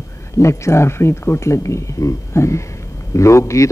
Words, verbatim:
Lecturer Faridkot ਲੱਗੀ। ਲੋਕ ਗੀਤ